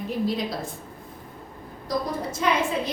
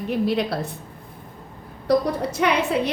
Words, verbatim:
ये मिरेकल्स। तो कुछ अच्छा ऐसा ये